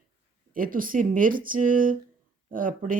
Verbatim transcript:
ਇਹ ਤੁਸੀਂ ਮਿਰਚ ਆਪਣੀ